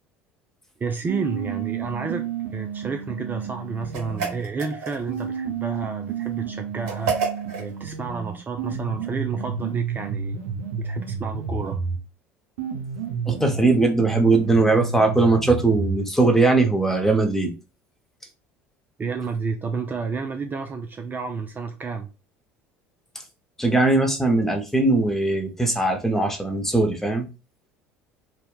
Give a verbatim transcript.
ياسين، يعني أنا عايزك تشاركني كده يا صاحبي، مثلا إيه إيه الفرق اللي أنت بتحبها، بتحب تشجعها، إيه بتسمع لها ماتشات مثلا، الفريق المفضل ليك يعني بتحب تسمع له كورة؟ اكتر فريق بجد بحبه جدا وبيبص على كل ماتشاته من صغري يعني هو ريال مدريد. ريال مدريد. طب أنت ريال مدريد ده مثلا بتشجعه من سنة كام؟ شجعني مثلا من ألفين وتسعة ألفين وعشرة من صغري فاهم.